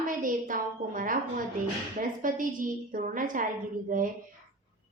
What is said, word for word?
में देवताओं को मरा हुआ देख बृहस्पति जी द्रोणाचार्य गिर गए